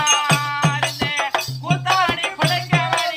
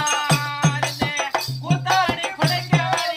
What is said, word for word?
(no speech)